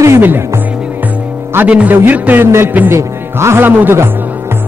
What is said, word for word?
അതിന്റെ ഉയർത്തെഴുന്നേൽപ്പിന്റെ കാഹളമൂതുക.